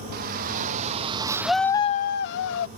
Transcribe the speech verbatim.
(no speech)